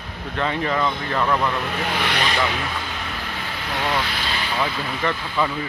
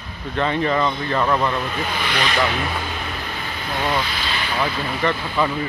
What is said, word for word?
तो जाएंगे आराम से ग्यारह बारह बजे वोट डालने। और आज भयंकर थकान हुई